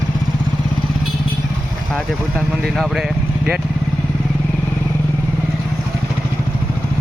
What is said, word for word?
આ છે ભૂતનાથ મંદિરનો આપણે ગેટ.